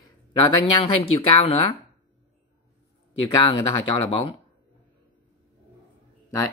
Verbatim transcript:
Rồi ta nhân thêm chiều cao nữa. Chiều cao người ta họ cho là bốn. Đây.